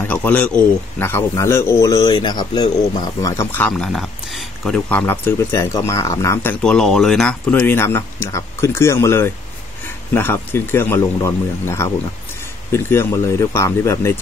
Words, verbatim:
เขาก็เลิกโอนะครับผมนะเลิกโอเลยนะครับเลิกโอมาประมาณค่ำๆนะนะครับก็ด้วยความรับซื้อเป็นแสนก็มาอาบน้ำแต่งตัวหล่อเลยนะเพื่อนพี่น้ำนะนะครับขึ้นเครื่องมาเลยนะครับขึ้นเครื่องมาลงดอนเมืองนะครับผมนะขึ้นเครื่องมาเลยด้วยความที่แบบใน